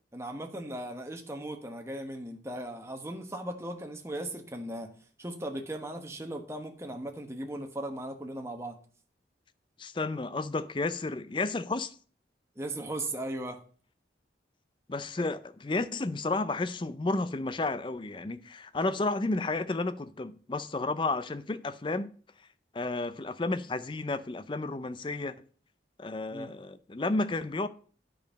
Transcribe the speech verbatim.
انا عامه انا قشطه موت، انا جايه مني. انت اظن صاحبك اللي هو كان اسمه ياسر، كان شفته قبل كده معانا في الشله وبتاع، ممكن عامه تجيبه ونتفرج معانا كلنا مع بعض. استنى، قصدك ياسر ياسر حسني؟ ياسر حس، ايوه. بس ياسر بصراحة بحسه مرهف المشاعر قوي يعني. أنا بصراحة دي من الحاجات اللي أنا كنت بستغربها، عشان في الأفلام، آه، في الأفلام الحزينة، في الأفلام الرومانسية، مم. آه، لما كان بيقعد